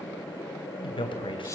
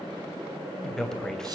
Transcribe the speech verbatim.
Don't worry.